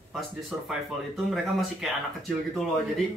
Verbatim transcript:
Pas di survival itu mereka masih kayak anak kecil gitu loh. Jadi